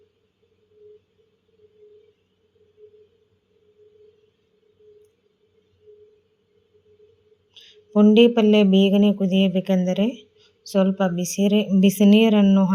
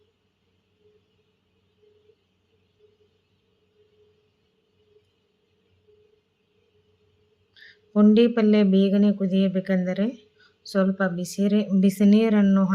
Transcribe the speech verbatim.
ಪುಂಡಿ ಪಲ್ಯ ಬೇಗನೆ ಕುದಿಯಬೇಕೆಂದರೆ ಸ್ವಲ್ಪ ಬಿಸಿ ಬಿಸಿ ನೀರನ್ನು